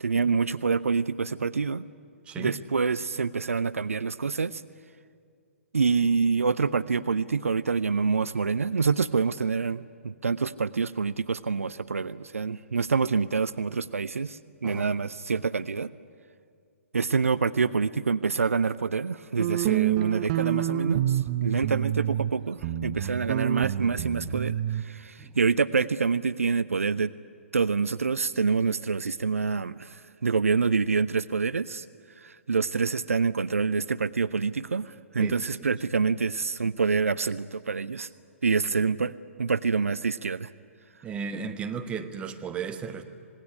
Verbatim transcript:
tenían mucho poder político ese partido. Sí. Después empezaron a cambiar las cosas. Y otro partido político, ahorita lo llamamos Morena. Nosotros podemos tener tantos partidos políticos como se aprueben. O sea, no estamos limitados como otros países de Ajá. nada más cierta cantidad. Este nuevo partido político empezó a ganar poder desde hace una década más o menos. Lentamente, poco a poco, empezaron a ganar más y más y más poder. Y ahorita prácticamente tienen el poder de todo. Nosotros tenemos nuestro sistema de gobierno dividido en tres poderes. Los tres están en control de este partido político, entonces sí. prácticamente es un poder absoluto para ellos. Y es ser un, un partido más de izquierda. Eh, entiendo que los poderes te, re